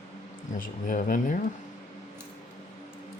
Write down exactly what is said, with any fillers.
There's what we have in there.